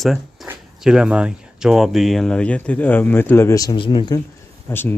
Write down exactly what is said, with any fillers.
kelaman javob deganlarga metallab berishimiz mumkin. Mana shunday